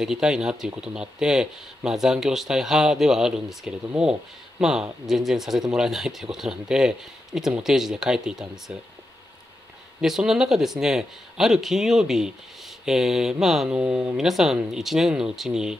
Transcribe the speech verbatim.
防ぎたいなということもあって、まあ、残業したい派ではあるんですけれども、まあ全然させてもらえないということなんで、いつも定時で帰っていたんです。でそんな中ですね、ある金曜日、えー、まああの皆さんいちねんのうちに